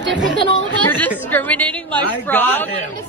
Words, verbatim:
Different than all of us? You're discriminating my I frog? Got him.